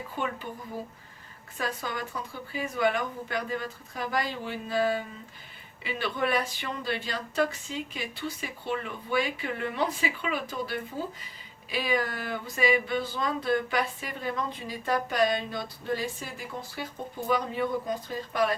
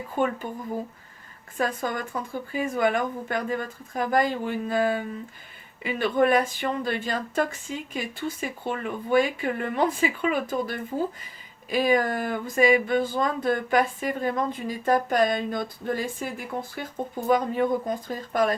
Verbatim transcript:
cool pour vous, que ça soit votre entreprise ou alors vous perdez votre travail ou une, euh, une relation devient toxique et tout s'écroule. Vous voyez que le monde s'écroule autour de vous et euh, vous avez besoin de passer vraiment d'une étape à une autre, de laisser déconstruire pour pouvoir mieux reconstruire par la